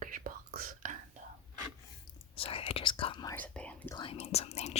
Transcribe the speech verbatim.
Box, and um, sorry, I just caught Marzipan climbing something.